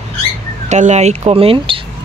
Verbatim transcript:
একটা like comment